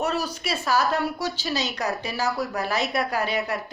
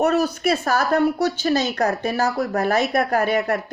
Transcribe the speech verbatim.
और उसके साथ हम कुछ नहीं करते, ना कोई भलाई का कार्य करते।